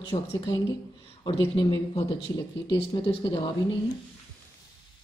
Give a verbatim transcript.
शौक से खाएंगे और देखने में भी बहुत अच्छी लगती है। टेस्ट में तो इसका जवाब ही नहीं है।